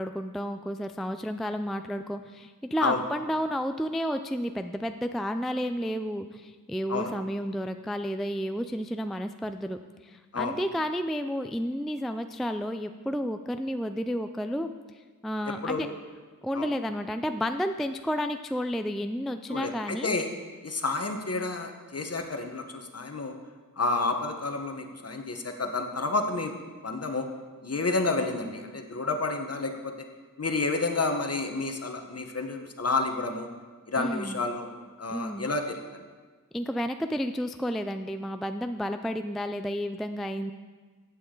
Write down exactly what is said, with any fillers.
మాట్లాడుకుంటాం. ఒక్కోసారి సంవత్సరం కాలం మాట్లాడుకోం. ఇట్లా అవును. అప్ అండ్ డౌన్ అవుతూనే వచ్చింది. పెద్ద పెద్ద కారణాలేం లేవు. ఏవో అవును. సమయం దొరక్క లేదా ఏవో చిన్న చిన్న మనస్పర్ధలు. అవును. అంతేకానీ మేము ఇన్ని సంవత్సరాల్లో ఎప్పుడూ ఒకరిని వదిలి ఒకళ్ళు ఆహ్, ఎప్పుడు అంటే అవును. ఉండలేదనమాట. అంటే బంధం తెంచుకోవడానికి చూడలేదు. ఎన్నొచ్చినా చూడలేదు. కానీ అయితే ఈ సాయం చేయడా చేశాక రెండు లక్షల సాయము ఆ ఆపద కాలంలో మీకు సాయం చేశాక, దాని తర్వాత మీ బంధము ఏ విధంగా వెళ్ళిందండి? అంటే దృఢపడిందా? లేకపోతే మీరు ఏ విధంగా మరి మీ సల మీ ఫ్రెండ్ సలహాలివ్వడము, ఇలాంటి హ్మ్. విషయాల్లో ఆహ్, హ్మ్. ఎలా జరిగిందండి? ఇంక వెనక్కి తిరిగి చూసుకోలేదండి. మా బంధం బలపడిందా లేదా ఏ విధంగా అయింది